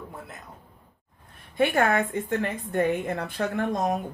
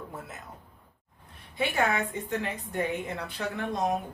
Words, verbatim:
one now. Hey guys, it's the next day and I'm chugging along